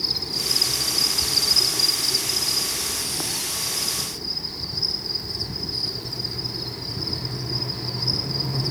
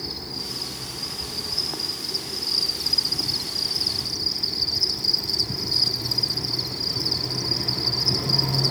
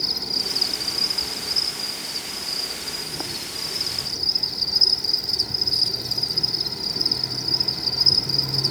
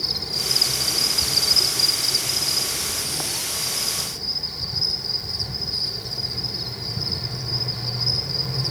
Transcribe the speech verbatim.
(no speech)